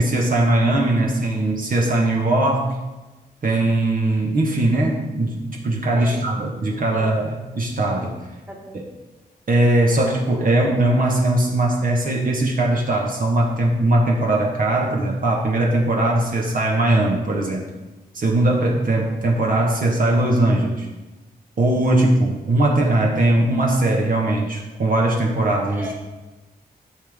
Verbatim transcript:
C S I Miami, né? Tem C S I New York, tem, enfim, né? de- Tipo, de cada Sei. estado, de cada estado. É, só que, tipo, é, é uma, é uma, essa, esses cada estado são uma, tem- uma temporada cada, por exemplo, ah, a primeira temporada C S I Miami, por exemplo. Segunda pe- te- temporada C S I Los Angeles. Ou, tipo, uma, te- ah, tem uma série realmente, com várias temporadas.